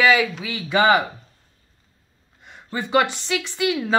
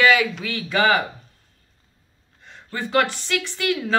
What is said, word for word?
Here we go. We've got sixty-nine